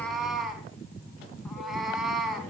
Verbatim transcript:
(no speech)